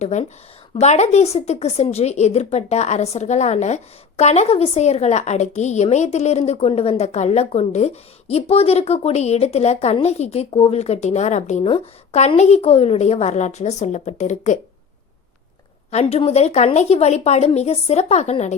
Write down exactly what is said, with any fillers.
வடதேசத்துக்கு சென்று எதிர்ப்பட்ட அரசர்களான கனக விசையர்களை அடக்கி இமயத்திலிருந்து கொண்டு வந்த கல்லை கொண்டு இப்போது இருக்கக்கூடிய இடத்துல கண்ணகிக்கு கோவில் கட்டினார் அப்படின்னு கண்ணகி கோவிலுடைய வரலாற்றுல சொல்லப்பட்டிருக்கு. அன்று முதல் கண்ணகி வழிபாடு மிக சிறப்பாக நடை